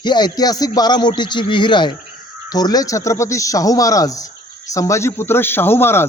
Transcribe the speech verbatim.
ही ऐतिहासिक बारामोटीची विहीर आहे. थोरले छत्रपती शाहू महाराज, संभाजीपुत्र शाहू महाराज